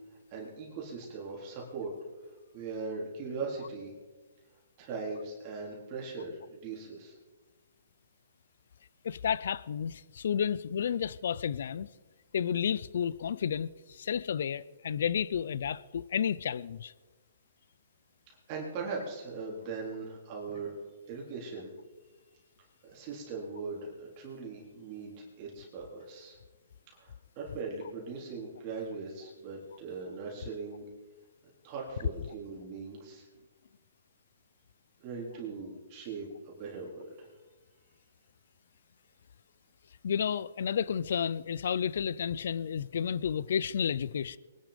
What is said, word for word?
an ecosystem of support where curiosity thrives and pressure reduces. If that happens, students wouldn't just pass exams, they would leave school confident, self aware, and ready to adapt to any challenge. And perhaps uh, then our education system would uh, truly meet its purpose. Not merely producing graduates, but uh, nurturing thoughtful human beings ready to shape a better world. You know, another concern is how little attention is given to vocational education.